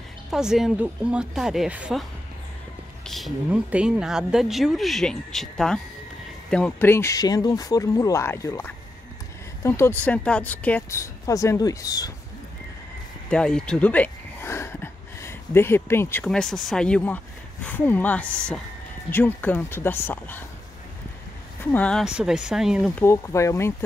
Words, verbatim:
fazendo uma tarefa que não tem nada de urgente, tá? Então, preenchendo um formulário lá. Estão todos sentados, quietos, fazendo isso. Até aí tudo bem. De repente começa a sair uma fumaça de um canto da sala. Fumaça vai saindo um pouco, vai aumentando.